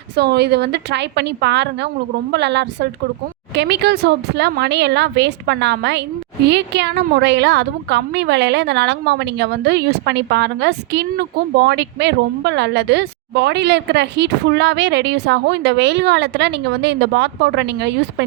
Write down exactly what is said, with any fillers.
So இதை வந்து try பண்ணி பாருங்கள், உங்களுக்கு ரொம்ப நல்லா ரிசல்ட் கொடுக்கும். கெமிக்கல் சோப்ஸில் மணியெல்லாம் வேஸ்ட் பண்ணாமல் இந்த இயற்கையான முறையில் அதுவும் கம்மி விலையில் இந்த நலங்கு மாவை நீங்கள் வந்து யூஸ் பண்ணி பாருங்கள். ஸ்கின்னுக்கும் பாடிக்குமே ரொம்ப நல்லது. பாடியில் இருக்கிற ஹீட் ஃபுல்லாகவே ரெடியூஸ் ஆகும். இந்த வெயில் காலத்தில் நீங்கள் வந்து இந்த பாத் பவுடரை நீங்கள் யூஸ் பண்ணி